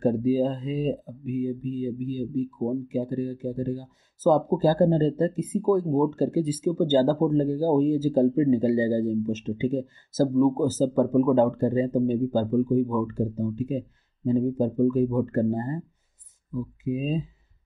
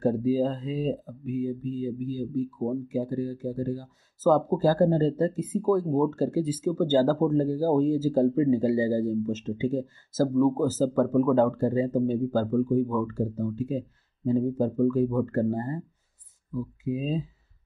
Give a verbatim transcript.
कर दिया है अभी अभी अभी अभी कौन क्या करेगा क्या करेगा। सो so, आपको क्या करना रहता है, किसी को एक वोट करके जिसके ऊपर ज़्यादा वोट लगेगा वही जो कल्प्रिट निकल जाएगा जो इम्पोस्टर। ठीक है, सब ब्लू को सब पर्पल को डाउट कर रहे हैं तो मैं भी पर्पल को ही वोट करता हूँ। ठीक है, मैंने भी पर्पल को ही वोट करना है। ओके